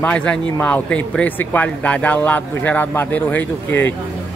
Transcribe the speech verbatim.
Mais animal, tem preço e qualidade, ao lado do Geraldo Madeira, o rei do queijo.